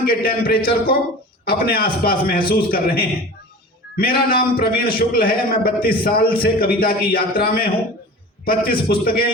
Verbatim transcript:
के टेम्परेचर को अपने आसपास महसूस कर रहे हैं। मेरा नाम प्रवीण शुक्ल है। मैं बत्तीस साल से कविता की यात्रा में हूँ। पच्चीस पुस्तकें